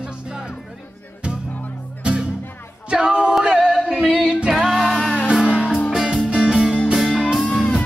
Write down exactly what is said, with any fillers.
Don't let me down.